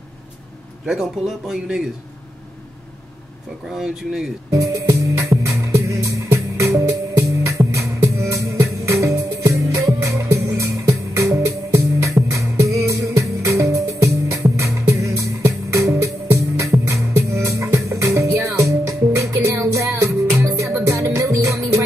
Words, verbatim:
Drake gonna pull up on you niggas. Fuck wrong with you niggas.